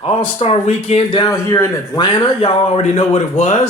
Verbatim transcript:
All-Star Weekend down here in Atlanta. Y'all already know what it was.